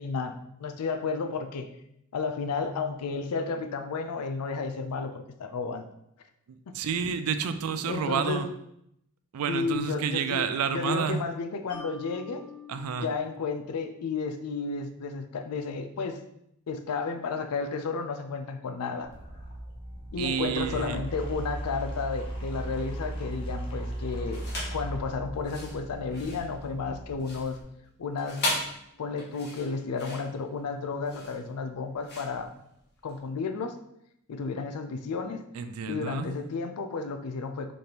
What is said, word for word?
Y nada, no estoy de acuerdo porque a la final, aunque él sea el capitán bueno, él no deja de ser malo porque está robando. Sí, de hecho todo eso es Entonces, robado. Bueno, sí, entonces yo, que yo, llega la yo digo que armada. más bien que cuando llegue Ajá. ya encuentre y, des, y des- desesca- des- pues excaven para sacar el tesoro, no se encuentran con nada. Y encuentran Y... solamente una carta de, de la realeza que digan pues que cuando pasaron por esa supuesta neblina no fue más que unos, unas, ponle tú que les tiraron unas, dro- unas drogas o tal vez unas bombas para confundirlos y tuvieran esas visiones. Y Entiendo. durante ese tiempo pues lo que hicieron fue